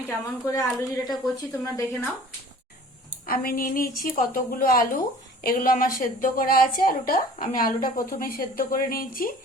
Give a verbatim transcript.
কেমন করে আলু জিরাটা করছি তোমরা দেখে নাও। আমি নিয়ে নিয়েছি কতগুলো আলু, এগুলো আমার সেদ্ধ করা আছে আলুটা। আমি আলুটা প্রথমে সেদ্ধ করে নিয়েছি।